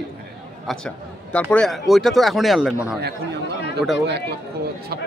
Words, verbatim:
আচ্ছা, তারপরে ওইটা তো এখনই আনলেন মনে হয়? এখনই আনলাম, ওটা এক লক্ষ